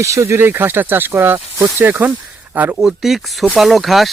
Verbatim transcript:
বিশ্ব জুড়ে এই ঘাসটা চাষ করা হচ্ছে এখন। আর অধিক সোপালো ঘাস